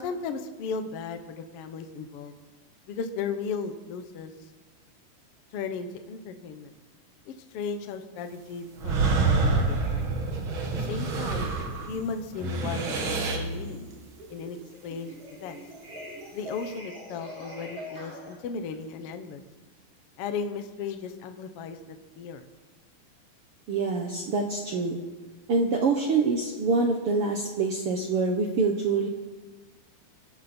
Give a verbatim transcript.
sometimes feel bad for the families involved because their real losses turn into entertainment. It's strange how strategy becomes different. At the same time, humans seem wired for meaning in unexplained events. The ocean itself already feels intimidating and endless. Adding mystery just amplifies that fear. Yes, that's true. And the ocean is one of the last places where we feel truly